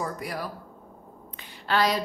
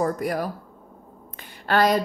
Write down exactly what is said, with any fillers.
Scorpio. I